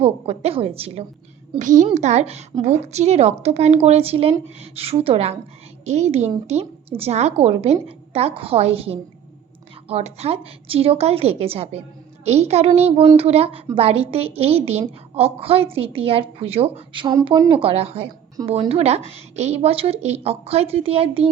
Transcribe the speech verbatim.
ভোগ করতে হয়েছিল। ভীম তার বুক চিরে রক্তপান করেছিলেন। সুতরাং এই দিনটি যা করবেন তা ক্ষয়হীন, অর্থাৎ চিরকাল থেকে যাবে। এই কারণেই বন্ধুরা বাড়িতে এই দিন অক্ষয় তৃতীয়ার পুজো সম্পন্ন করা হয়। বন্ধুরা এই বছর এই অক্ষয় তৃতীয়ার দিন